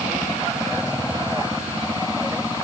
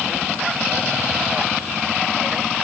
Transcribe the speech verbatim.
(no speech)